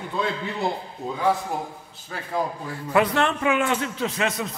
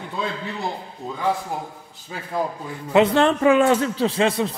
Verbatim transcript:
To je bilo uraslo sve kao po jednom... Pa znam, prolazim to, sve sam